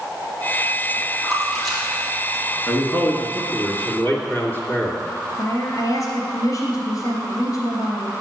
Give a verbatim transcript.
I recall in particular some white-crowned sparrows. Can I, I ask your permission to present the root to a body?